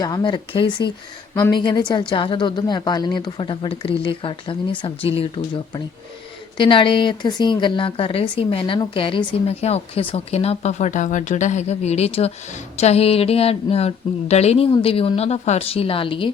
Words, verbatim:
ਚਾਹ ਮੈਂ ਰੱਖਿਆ ਹੀ ਸੀ। ਮੰਮੀ ਕਹਿੰਦੇ ਚੱਲ ਚਾਹ ਦਾ ਦੁੱਧ ਮੈਂ ਪਾ ਲੈਂਦੀ ਹਾਂ, ਤੂੰ ਫਟਾਫਟ ਕਰੇਲੇ ਕੱਟ ਲਾ, ਵੀ ਨਹੀਂ ਸਬਜ਼ੀ ਲੇਟ ਹੋ ਜਾਓ ਆਪਣੀ। ਅਤੇ ਨਾਲੇ ਇੱਥੇ ਅਸੀਂ ਗੱਲਾਂ ਕਰ ਰਹੇ ਸੀ, ਮੈਂ ਇਹਨਾਂ ਨੂੰ ਕਹਿ ਰਹੀ ਸੀ, ਮੈਂ ਕਿਹਾ ਔਖੇ ਸੌਖੇ ਨਾ ਆਪਾਂ ਫਟਾਫਟ ਜਿਹੜਾ ਹੈਗਾ ਵਿਹੜੇ 'ਚ ਚਾਹੇ ਜਿਹੜੀਆਂ ਡਲੇ ਨਹੀਂ ਹੁੰਦੇ ਵੀ ਉਹਨਾਂ ਦਾ ਫਰਸ਼ ਹੀ ਲਾ ਲਈਏ,